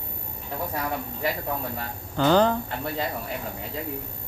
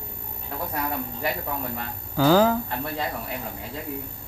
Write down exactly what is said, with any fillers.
Đâu có sao đâu, giấy cho con mình mà. Ờ. Anh mới giấy còn em là mẹ giấy riêng.